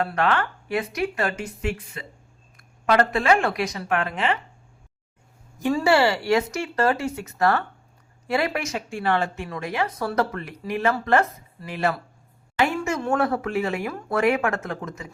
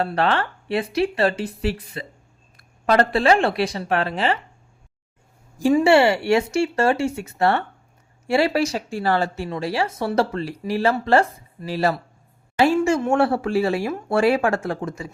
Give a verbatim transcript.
தான் S T thirty six. படத்தில் location பாருங்கள். இந்த எஸ் டி தேர்ட்டி சிக்ஸ் தான் இரைப்பை சக்தி நாளத்தினுடைய சொந்த புள்ளி, நிலம் ப்ளஸ் நிலம். ஐந்து மூலக புள்ளிகளையும் ஒரே படத்தில் கொடுத்துருக்கேன்.